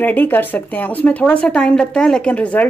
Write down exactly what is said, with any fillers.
Ready कर सकते हैं। उसमें थोड़ा सा टाइम लगता है लेकिन रिजल्ट